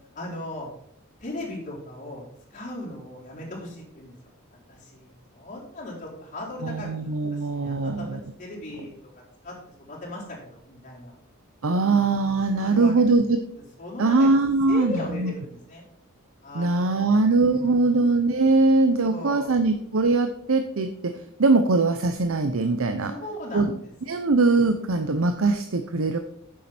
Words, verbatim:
あの、テレビとかを使うのをやめて欲しいって言うんですよ。私、そんなのちょっとハードルあ高い。私、あなたたちあ。テレビとか使って育てましたけど、みたいなああ、なるほど。言うわけですよ。じで、その中に制ああ、なるほど。限を入れてくるんですね。あのなるほどね。じゃあ、お母さんそう。にこれやってって言って、でもこれはさせないでみたいな。そうこう、なんですよ。全部、かんと任してくれる